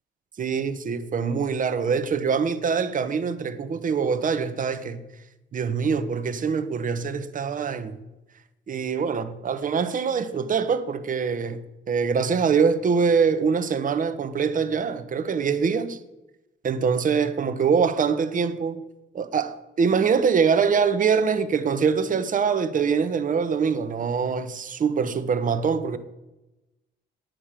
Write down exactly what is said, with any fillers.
Sí, sí, fue muy largo. De hecho, yo a mitad del camino entre Cúcuta y Bogotá, yo estaba y que, Dios mío, ¿por qué se me ocurrió hacer esta vaina? Y bueno, al final sí lo disfruté, pues, porque eh, gracias a Dios estuve una semana completa ya, creo que diez días. Entonces, como que hubo bastante tiempo. Ah, imagínate llegar allá el viernes y que el concierto sea el sábado y te vienes de nuevo el domingo. No, es súper, súper matón, porque